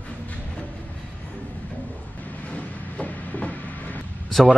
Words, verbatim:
So what